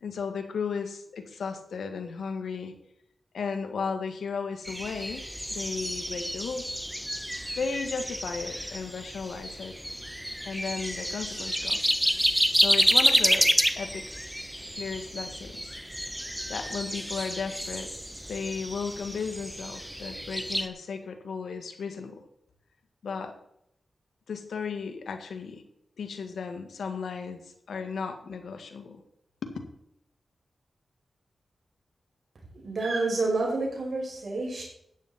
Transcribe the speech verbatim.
And so the crew is exhausted and hungry, and while the hero is away, they break the rules. They justify it and rationalize it, and then the consequence comes. So it's one of the epic's clearest lessons that when people are desperate, they will convince themselves that breaking a sacred rule is reasonable. But the story actually teaches them some lines are not negotiable. That was a lovely conversation.